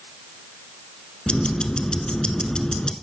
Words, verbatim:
(no speech)